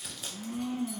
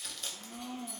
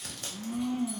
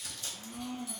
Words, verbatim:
(no speech)